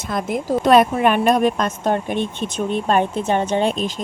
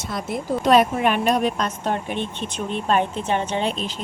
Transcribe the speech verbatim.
ছাদে। তো তো এখন রান্না হবে পাঁচ তরকারি, খিচুড়ি। বাড়িতে যারা যারা এসে